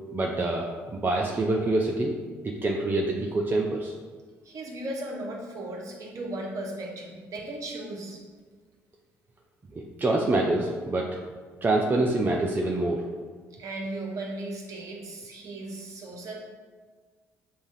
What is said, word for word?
But uh, biased driven curiosity, it can create the echo chambers. His viewers are not forced into one perspective, they can choose. Choice matters, but transparency matters even more. And he openly states his sources.